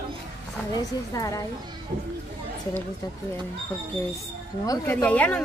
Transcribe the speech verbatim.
¿Sabes si es Daray? Se ve que está aquí, porque es... No, porque de allá no